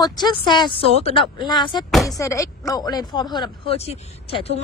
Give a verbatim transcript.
Một chiếc xe số tự động La Setti xê đê ích độ lên form hơn là hơi chi trẻ trung